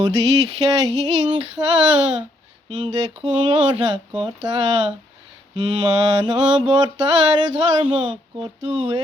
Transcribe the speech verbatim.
দিখে হিংসা দেখো মৰা কটা মানৱতাৰ ধৰ্ম কতোৱে